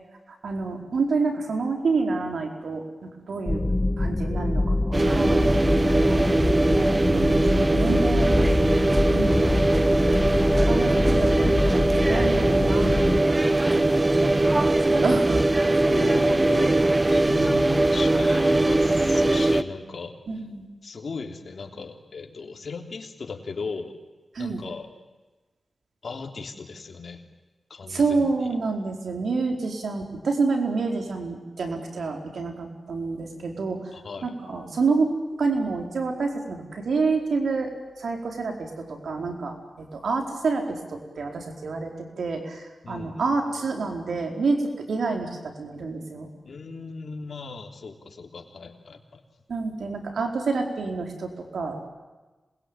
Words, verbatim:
あの本当になんかその日にならないとなんかどういう感じになるのかな。なんかすごいですね。なんか、えーと、セラピストだけどなんかアーティストですよね。完全そうに。なんですよ。ミュージシャン、私の場合もミュージシャンじゃなくちゃいけなかったんですけど、はい。なんかその他にも一応私たちなんかクリエイティブサイコセラピストとか、なんか、えっと、アーツセラピストって私たち言われてて、あのうんアーツなんでミュージック以外の人たちもいるんですよ。うん。うーん、まあ、そうか、そうか。はい、はい、はい。なんでなんかアートセラピーの人とか